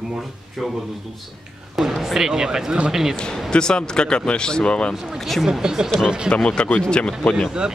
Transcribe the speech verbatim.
Может, что угодно сдуться. Средняя по больнице. Ты сам как относишься, Вован? К чему? Вот, к тому какой-то темы поднял.